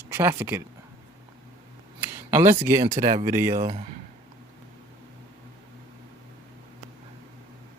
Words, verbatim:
traffic it. Now let's get into that video.